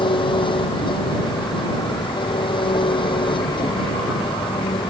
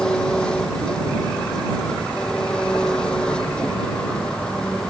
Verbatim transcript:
(no speech)